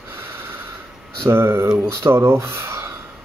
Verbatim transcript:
So we'll start off